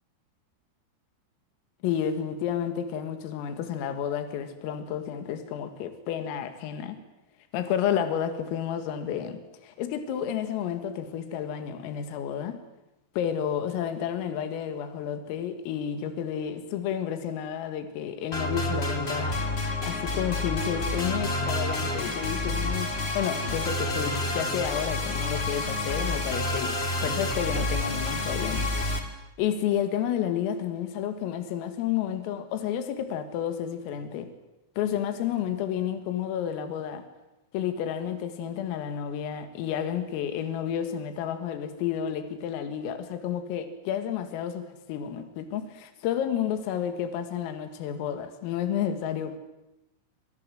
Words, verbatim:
Y definitivamente que hay muchos momentos en la boda que de pronto sientes como que pena ajena. Me acuerdo de la boda que fuimos donde... Es que tú en ese momento te fuiste al baño en esa boda, pero, o sea, aventaron el baile del guajolote y yo quedé súper impresionada de que el novio se lo aventara así como que dices, es muy extravagante. Y yo dije, "Mm". Bueno, yo sé que tú, ya que ahora que no lo quieres hacer, me parece perfecto, yo no tengo ningún problema. Y sí, el tema de la liga también es algo que me, se me hace un momento, o sea, yo sé que para todos es diferente, pero se me hace un momento bien incómodo de la boda, que literalmente sienten a la novia y hagan que el novio se meta abajo del vestido, le quite la liga, o sea, como que ya es demasiado sugestivo, ¿me explico? Todo el mundo sabe qué pasa en la noche de bodas, no es necesario.